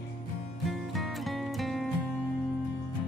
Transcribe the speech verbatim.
(no speech)